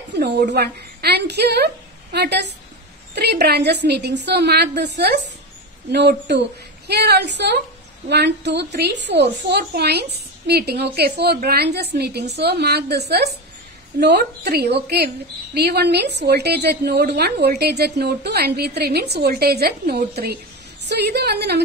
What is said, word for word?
node one. And here what is three branches meeting. So mark this as node two. Here also one, two, three, four. Four points meeting. Okay, four branches meeting. So mark this as node three. Okay, V one means voltage at node one, voltage at node two, and V three means voltage at node three. So this is